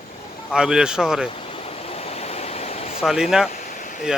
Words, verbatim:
আরবিলের শহরে সালিনা